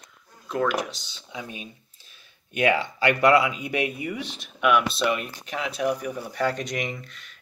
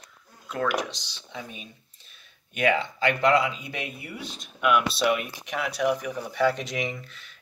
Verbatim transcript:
gorgeous. I mean, yeah, I bought it on eBay used, um, so you can kind of tell if you look at the packaging